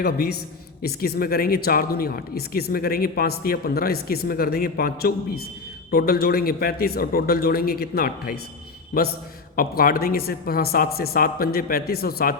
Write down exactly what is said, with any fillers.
बीस, इसकी इसमें करेंगे चार दूनी आठ, इसकी इसमें करेंगे पाँच तिया पंद्रह, इसकी इसमें कर देंगे पाँच चौक बीस, टोटल जोड़ेंगे पैंतीस और टोटल जोड़ेंगे कितना अट्ठाईस। बस अब काट देंगे इसे सात से, सात पंजे पैंतीस और सात